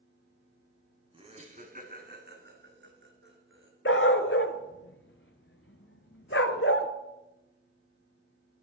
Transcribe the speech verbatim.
(no speech)